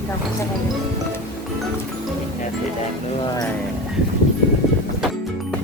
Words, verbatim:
เราก็จะได้มีแค่สีแดงด้วย